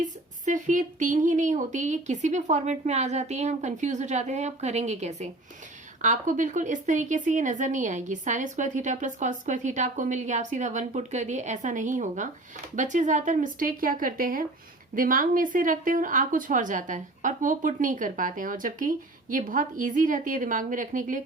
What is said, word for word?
सिर्फ ये तीन ही नहीं होती, ये किसी भी फॉर्मेट में आ जाती है, हम कंफ्यूज हो जाते हैं अब करेंगे कैसे। आपको बिल्कुल इस तरीके से ये नजर नहीं आएगी, sine square theta plus cos square theta आपको मिल गया, आप सीधा वन पुट कर दिए, ऐसा नहीं होगा। बच्चे ज्यादातर मिस्टेक क्या करते हैं, दिमाग में से रखते हैं और आ कुछ और जाता है और वो पुट नहीं कर पाते हैं, और जबकि ये बहुत इजी रहती है दिमाग में रखने के लिए,